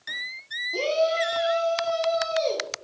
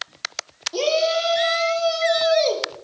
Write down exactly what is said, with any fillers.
(no speech)